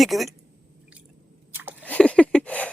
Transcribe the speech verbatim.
இருக்குது.